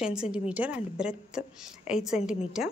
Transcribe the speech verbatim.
ten centimeter and breadth eight centimeter.